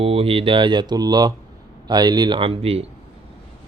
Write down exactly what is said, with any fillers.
hidayatullah ailil abdi.